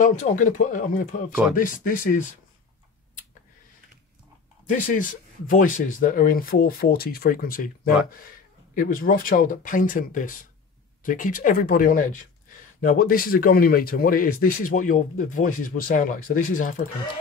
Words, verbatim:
I'm going to put. I'm going to put. Up, so this this is. This is voices that are in four forty frequency. Now, right. It was Rothschild that patented this, so it keeps everybody on edge. Now, what this is a Gomini meter, and what it is, this is what your the voices will sound like. So this is African.